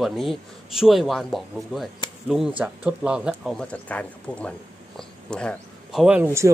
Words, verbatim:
ส่วนนี้ช่วยวานบอกลุงด้วยลุงจะทดลองและเอามาจัดการกับพวกมันนะฮะเพราะว่าลุงเชื่อ